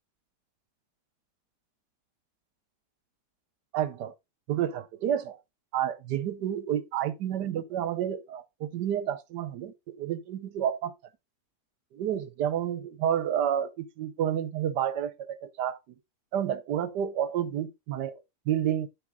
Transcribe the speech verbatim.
একদম। দুটোই থাকবে। ঠিক আছে? আর যেহেতু ওই আইটি হাবের লোকেরা আমাদের আ প্রতিদিনের কাস্টমার হলে, তো ওদের জন্য কিছু অফার থাকে। বুঝতে পেরেছিস? যেমন ধর আ কিছু কোনদিন থাকবে বার্গারের সাথে একটা চা ফ্রি। কারণ দেখ ওরা তো অত দূর মানে বিল্ডিং